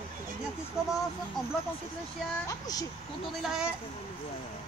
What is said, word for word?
L'exercice commence, on bloque ensuite le chien, contournez la haie.